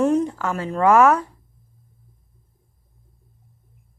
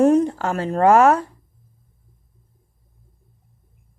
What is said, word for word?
Amun Ra.